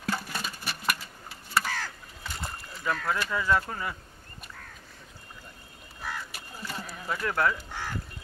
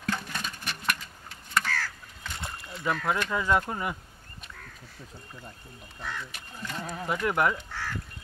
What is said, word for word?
जमफारे side राखो ना कटे बाल